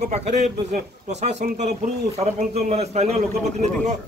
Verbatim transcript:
पाखे प्रशासन तरफ सरपंच मान स्थानीय लोकप्रतिनिधि